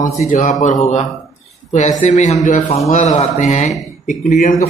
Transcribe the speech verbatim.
कौन सी जगह पर होगा। तो ऐसे में हम जो है फार्मूला लगाते हैं इक्विलिब्रियम का